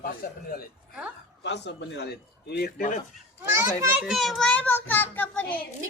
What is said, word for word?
पाच सहा पनीर आले. पाच सहा पनीर आले. तू एकटेच